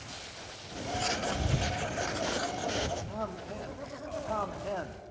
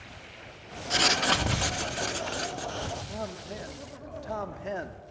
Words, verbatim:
Tom Penn. Tom Penn.